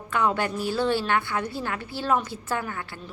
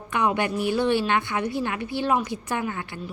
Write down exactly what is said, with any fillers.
เก่าๆแบบนี้เลยนะคะพี่ๆนะพี่ๆลองพิจารณากันดู